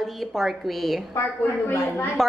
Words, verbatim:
Parkway. Parkway Nuban.